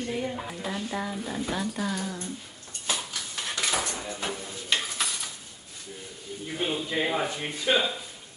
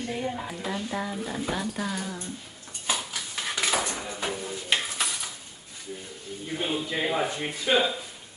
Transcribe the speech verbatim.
Tan tan tan tan tan.